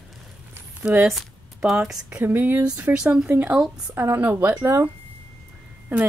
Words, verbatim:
This box can be used for something else. I don't know what though. And then